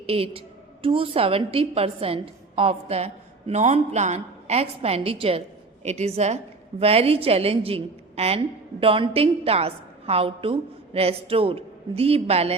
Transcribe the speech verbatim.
it to seventy percent of the non-planned expenditure. It is a very challenging and daunting task how to restore the balance